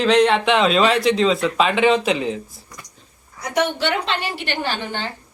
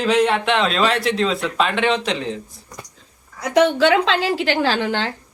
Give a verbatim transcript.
भाई आता हिवाळ्याचे दिवस पांढरे होतलेच आता गरम पाण्यान कित्याक न्हाणो ना